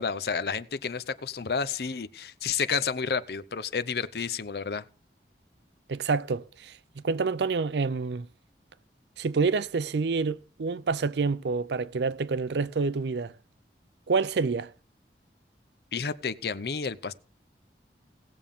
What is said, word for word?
O sea, la gente que no está acostumbrada sí, sí se cansa muy rápido, pero es divertidísimo, la verdad. Exacto. Y cuéntame, Antonio, em, si pudieras decidir un pasatiempo para quedarte con el resto de tu vida, ¿cuál sería? Fíjate que a mí el